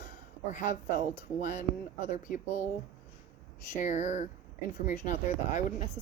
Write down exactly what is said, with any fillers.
or have felt when other people share information out there that I wouldn't necessarily